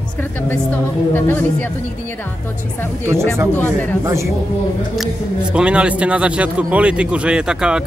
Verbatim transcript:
Skrátka bez toho tá televízia to nikdy nedá, to, čo sa udeje priamo tu a teraz. Spomínali ste na začiatku politiku, že je taká